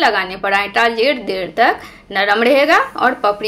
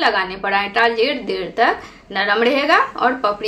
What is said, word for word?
लगाने पर आटा जेड देर तक नरम रहेगा और पपड़ी